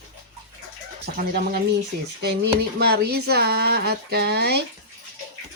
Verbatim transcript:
sa kanilang mga misis. Kay Nini Marisa at kay